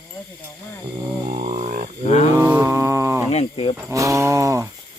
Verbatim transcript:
เออเออเงินเติบอ๋อ